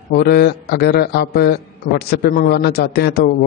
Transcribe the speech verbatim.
और अगर आप व्हाट्सएप पे मंगवाना चाहते हैं तो